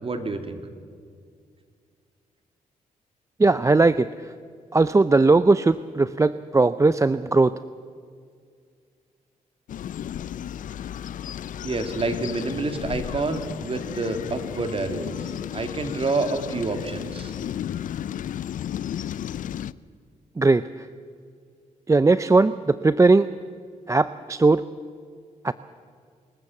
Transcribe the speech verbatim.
What do you think? Yeah, I like it. Also, the logo should reflect progress and growth. Yes, like the minimalist icon with the upward arrow. I can draw a few options. Great. Yeah, next one, the preparing app store